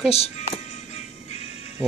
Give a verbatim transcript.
Kus.